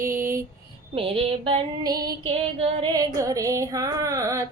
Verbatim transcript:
मेरे बन्नी के गोरे गोरे हाथ